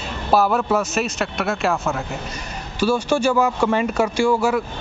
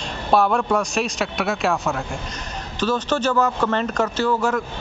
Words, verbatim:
Power plus से इस tractor का क्या फ़र्क है। तो दोस्तों जब आप कमेंट करते हो अगर